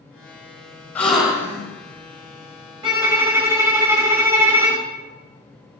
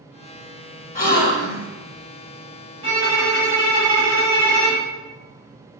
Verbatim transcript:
(no speech)